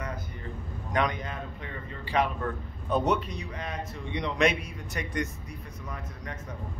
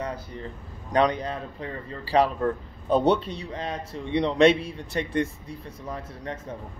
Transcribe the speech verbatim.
Last year, now they add a player of your caliber. Uh, what can you add to, you know, maybe even take this defensive line to the next level?